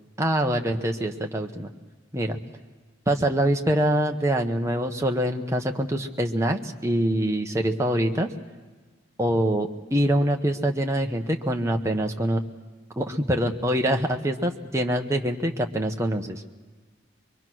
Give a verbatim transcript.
Ah, bueno, entonces sí, esta es la última. Mira, pasar la víspera de Año Nuevo solo en casa con tus snacks y series favoritas, o ir a una fiesta llena de gente con apenas cono con- perdón, o ir a, a fiestas llenas de gente que apenas conoces.